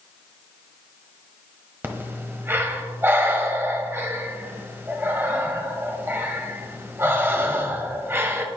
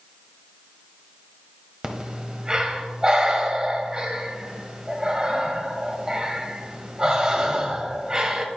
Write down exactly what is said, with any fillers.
(no speech)